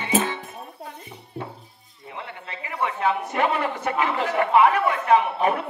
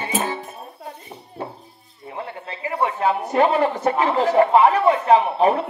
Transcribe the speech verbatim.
చేపలకు చక్కెర పోసాము, చేపలకు చక్కెర పోసాము, పాలు పోసాము. అవును